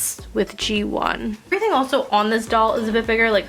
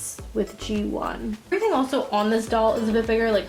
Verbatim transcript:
with G one. Everything also on this doll is a bit bigger. Like